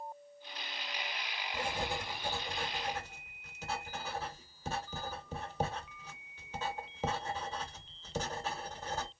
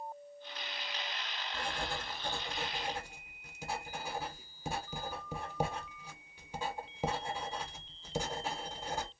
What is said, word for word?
(no speech)